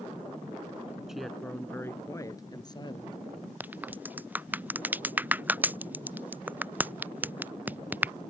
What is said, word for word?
She had grown very quiet and silent.